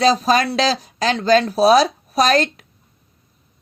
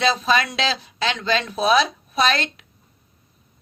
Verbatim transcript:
the fund and went for fight.